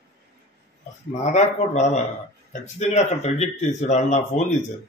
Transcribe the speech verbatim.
నా దాకా కూడా రాలా. ఖచ్చితంగా అక్కడ రిజెక్ట్ చేశాడు. వాళ్ళు నాకు ఫోన్ చేశారు.